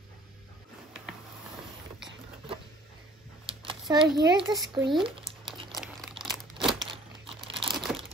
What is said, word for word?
So here's the screen.